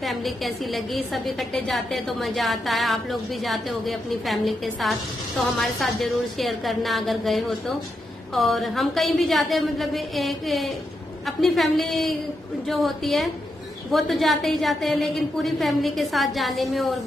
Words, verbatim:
Family कैसी लगी, सब इकट्ठे जाते हैं तो मजा आता है। आप लोग भी जाते होंगे अपनी फैमिली के साथ, तो हमारे साथ जरूर शेयर करना अगर गए हो तो। और हम कहीं भी जाते हैं, मतलब एक, एक अपनी फैमिली जो होती है वो तो जाते ही जाते हैं, लेकिन पूरी फैमिली के साथ जाने में और